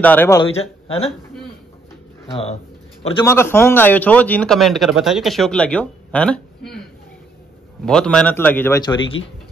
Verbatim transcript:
डारे वालों है ना। हाँ और जो माँ सॉन्ग आयो छो जिन कमेंट कर बता जो शौक लग्यो है ना। बहुत मेहनत लगी जो भाई छोरी की।